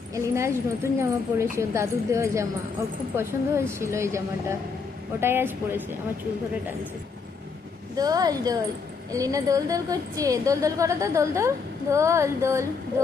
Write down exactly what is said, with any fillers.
এলিনা আজ নতুন জামা পরেছে, ওর দাদুর দেওয়া জামা, ওর খুব পছন্দ হয়েছিল এই জামাটা, ওটাই আজ পরেছে। আমার চুল ধরে টানছে। দোল দোল, এলিনা দোল দোল করছে, দোল দোল করো তো, দোল দোল দোল দোল দোল।